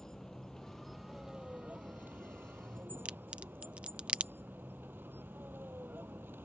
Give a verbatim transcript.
(no speech)